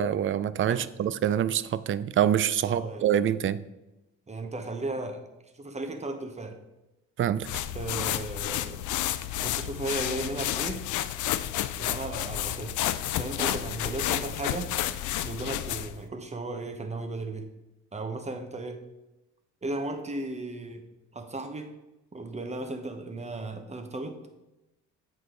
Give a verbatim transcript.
وما تعملش خلاص كأننا مش صحاب تاني او مش صحاب آه، قريبين تاني. يعني انت خليها، شوف خليك انت رد الفعل. فهمت. آه، انت شوف هي جايه منها بايه وانا على اساسه، عشان انت تبقى انت جاي تعمل حاجه اللي قدامك إيه، ما يكونش هو ايه كان ناوي يبادر بيها. او مثلا انت ايه، ايه ده هو انت هتصاحبي وبتبين لها مثلا انت انها هترتبط،